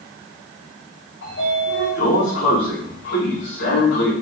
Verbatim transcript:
Doors closing. Please stand clear.